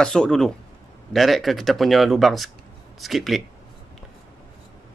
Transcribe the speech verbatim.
masuk dulu direct ke kita punya lubang skid plate.